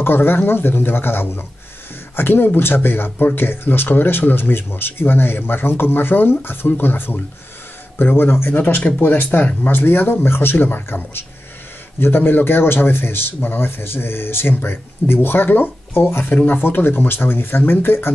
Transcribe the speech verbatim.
acordarnos de dónde va cada uno. Aquí no hay mucha pega porque los colores son los mismos y van a ir marrón con marrón, azul con azul. Pero bueno, en otros que pueda estar más liado, mejor si lo marcamos. Yo también lo que hago es a veces, bueno a veces, eh, siempre dibujarlo o hacer una foto de cómo estaba inicialmente